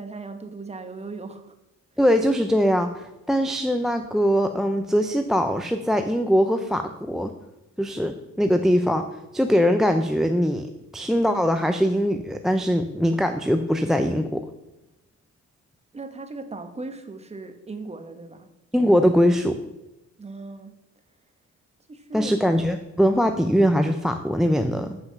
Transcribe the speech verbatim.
他要度度假游游泳。对，就是这样。但是那个，嗯，泽西岛是在英国和法国，就是那个地方，就给人感觉你听到的还是英语，但是你感觉不是在英国。那它这个岛归属是英国的，对吧？英国的归属，嗯，其实但是我感觉文化底蕴还是法国那边的